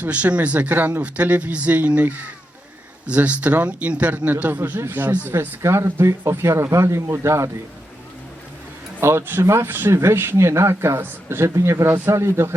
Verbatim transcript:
Słyszymy z ekranów telewizyjnych, ze stron internetowych. Otworzywszy swe skarby, ofiarowali mu dary. A otrzymawszy we śnie nakaz, żeby nie wracali do